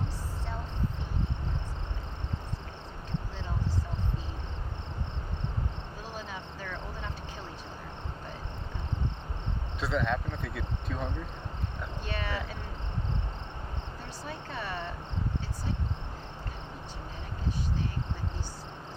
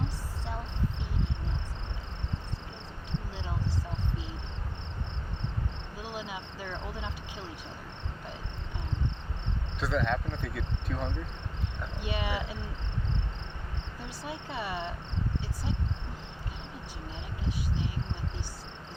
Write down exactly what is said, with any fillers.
Self-feeding, that's what it is. Too little to self-feed. Little enough, they're old enough to kill each other, but... Um, Does that happen if they get too hungry? Yeah, and there's like a... It's like kind of a genetic-ish thing with these